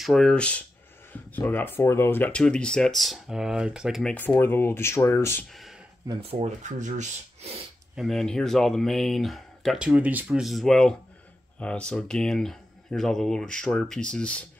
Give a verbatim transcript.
destroyers. So I got four of those. Got two of these sets because uh, I can make four of the little destroyers and then four of the cruisers. And then here's all the main. Got two of these sprues as well. Uh, so again, here's all the little destroyer pieces.